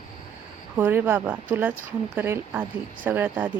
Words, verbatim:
हो रे बाबा, तुलाच फोन करेल आधी, सगळ्यात आधी.